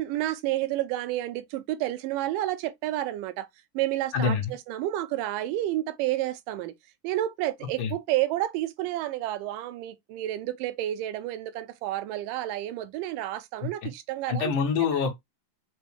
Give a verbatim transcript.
నా స్నేహితులకు గానియండి, చుట్టూ తెలిసిన వాళ్ళు అలా చెప్పేవారనమాట. మేమిలా స్టార్ట్ అదేనండి. చేస్తున్నాము. మాకు రాయి ఇంత పే చేస్తామని. నేను ప్రతి ఓకే. ఎక్కువ పే గూడా తీసుకునేదాన్ని గాదు. ఆ! మీ మీరెందుకులే పే చేయడము, ఎందుకంత ఫార్మల్‌గా అలా ఏమొద్దు నేను రాస్తాను. ఓకే. నాకిష్టం గదా! అంటే అని ముందు చెప్పేదాన్ని.